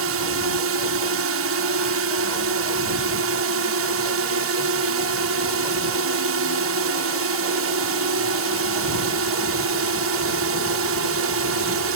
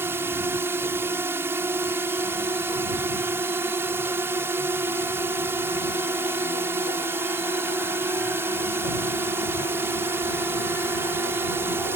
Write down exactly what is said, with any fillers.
(no speech)